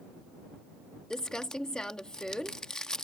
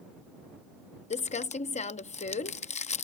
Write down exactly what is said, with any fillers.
Disgusting sound of food.